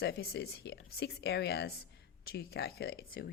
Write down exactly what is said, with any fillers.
surfaces here, six areas to calculate. So